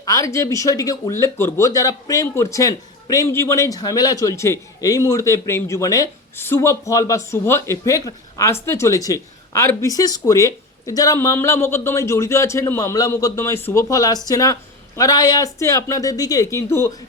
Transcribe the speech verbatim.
আর যে বিষয়টিকে উল্লেখ করব, যারা প্রেম করছেন, প্রেম জীবনে ঝামেলা চলছে, এই মুহূর্তে প্রেম জীবনে শুভ ফল বা শুভ এফেক্ট আসতে চলেছে। আর বিশেষ করে যারা মামলা মোকদ্দমায় জড়িত আছেন, মামলা মোকদ্দমায় শুভ ফল আসছে না, রায় আসছে আপনাদের দিকে, কিন্তু